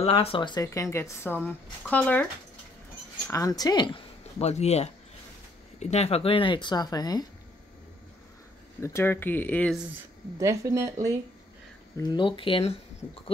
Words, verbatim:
last hour so you can get some color and thing. But yeah, now if I go in and it's soft, eh? The turkey is definitely looking good.